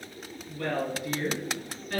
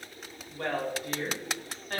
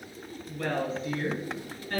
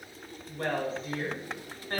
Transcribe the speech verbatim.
Well, dear,